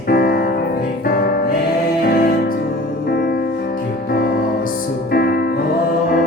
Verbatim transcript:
(no speech)